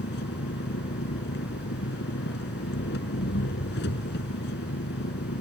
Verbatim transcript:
(no speech)